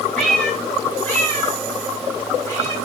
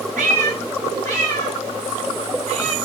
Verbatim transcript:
(no speech)